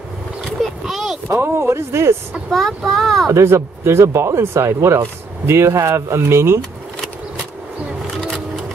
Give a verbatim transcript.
The egg. Oh, what is this? A ball ball. Oh, there's a there's a ball inside. What else? Do you have a mini?